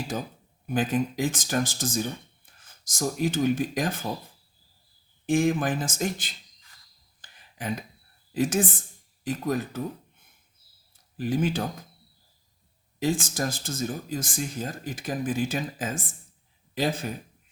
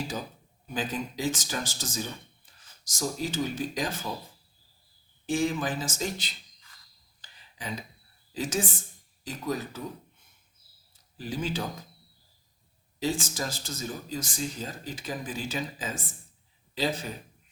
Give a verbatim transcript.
it up, making h tends to zero. So it will be f of a minus h, and it is equal to limit of h tends to zero. You see here it can be written as f a